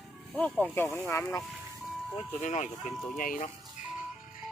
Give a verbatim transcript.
โอ้ของเจ้ามันงามเนาะโอ้ยตัวน้อยๆก็เป็นตัวใหญ่เนาะ